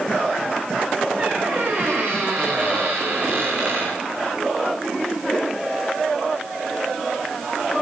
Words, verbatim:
(no speech)